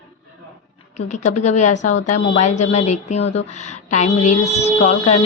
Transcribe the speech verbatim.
क्योंकि कभी कभी ऐसा होता है मोबाइल जब मैं देखती हूँ तो टाइम रील्स स्क्रॉल करने